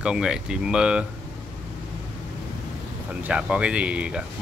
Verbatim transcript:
công nghệ streamer phần chả có cái gì cả.